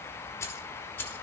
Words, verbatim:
(no speech)